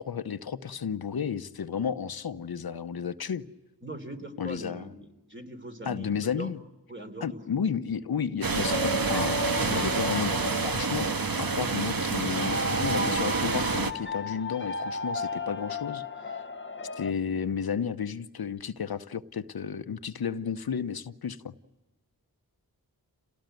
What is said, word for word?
trois- les trois personnes bourrées, ils étaient vraiment en sang. On les a, on les a tués. Non, je veux dire On les trois a. amis. Je veux dire vos Ah, de amis. mes En amis? dehors, oui, en dehors Ah, de vous. oui, mais- oui, il y a, il y a certains. Enfin, il y avait carrément, franchement, à part moi qui, moi, j'étais sur la plupart qui ai perdu une dent et franchement, c'était pas grand-chose. C'était, mes amis avaient juste une petite éraflure, peut-être euh, une petite lèvre gonflée, mais sans plus, quoi.